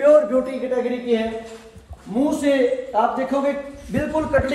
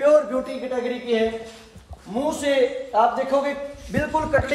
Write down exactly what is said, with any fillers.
Pure beauty category की है। मुंह से आप देखोगे बिल्कुल कटली